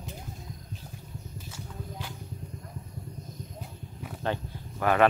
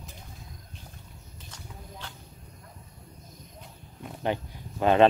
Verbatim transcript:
Đây, và ranh